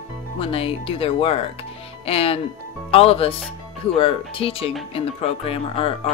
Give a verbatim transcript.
when they do their work. And all of us who are teaching in the program are, are